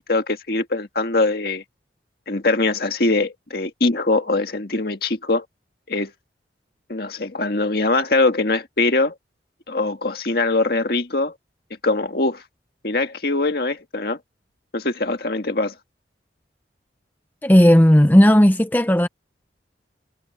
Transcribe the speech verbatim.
tengo que seguir pensando de, en términos así de, de hijo o de sentirme chico, es, no sé, cuando mi mamá hace algo que no espero o cocina algo re rico, es como, uff, mirá qué bueno esto, ¿no? No sé si a vos también te pasa. Eh, no, me hiciste acordar